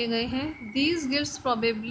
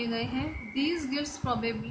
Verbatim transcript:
गए हैं. These gifts probably